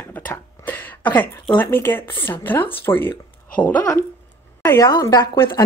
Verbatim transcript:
kind of a time. Okay, let me get something else for you. Hold on. Hi y'all, I'm back with